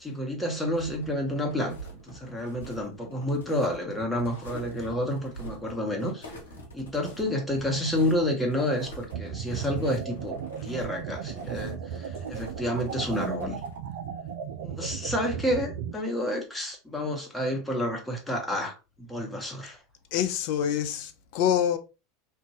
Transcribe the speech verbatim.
chicorita es solo simplemente una planta, entonces realmente tampoco es muy probable, pero era más probable que los otros porque me acuerdo menos. Y Tortwig estoy casi seguro de que no es, porque si es algo es tipo tierra casi, eh, efectivamente es un árbol. ¿Sabes qué, amigo X? Vamos a ir por la respuesta A, Bulbasaur. Eso es correcto.